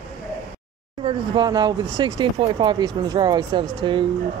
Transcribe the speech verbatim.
Road is about now with the sixteen forty-five East Midlands Railway service to